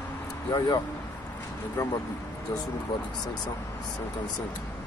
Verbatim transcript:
Ya ya, le grand Babi, Diasoulou Babi, cinq cent cinquante-cinq.